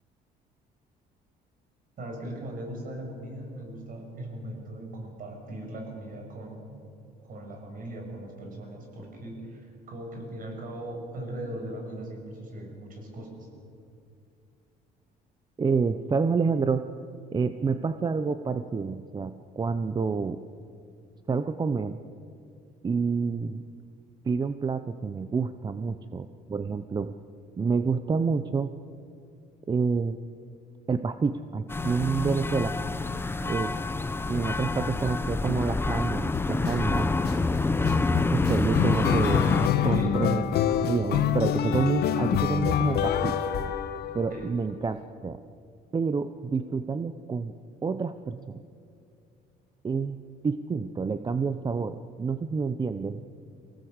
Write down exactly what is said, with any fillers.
¿Sabes qué es lo que más me gusta de la comida? Me gusta el momento de compartir la comida con, con la familia o con las personas, porque como que al fin y al cabo alrededor de la mesa siempre suceden muchas cosas. Eh, ¿sabes, Alejandro? Eh, me pasa algo parecido. O sea, cuando salgo a comer y pido un plato que me gusta mucho, por ejemplo, me gusta mucho eh, el pasticho. Aquí en Venezuela, eh, y en otras partes conocido como lasaña, lasaña, este, yo soy lo que compro, digamos, pero aquí se come, aquí se come como pasticho, pero me encanta, o sea, pero disfrutarlo con otras personas es distinto, le cambia el sabor. No sé si me entiendes.